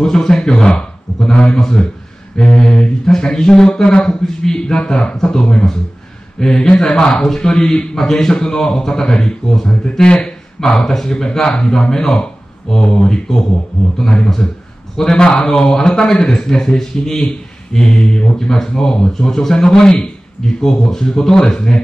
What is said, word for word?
総裁選挙が行われます。えー、確かにじゅうよっかが告示日だったかと思います。えー、現在、まあ、お一人、まあ、現職の方が立候補されてて、まあ、私がにばんめの立候補となります。ここで、まあ、あの、改めてですね、正式に、えー、大木町の町長選の方に立候補することをですね、